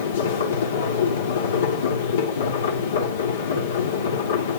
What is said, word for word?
(no speech)